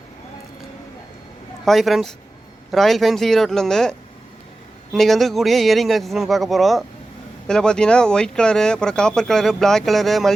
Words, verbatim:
Hi friends, Royal fancy ஈரோட்லேருந்து இன்றைக்கி வந்துருக்கக்கூடிய earring collections நம்ம பார்க்க போகிறோம். இதில் பார்த்தீங்கன்னா ஒயிட் கலரு, அப்புறம் காப்பர் கலரு, பிளாக் கலரு,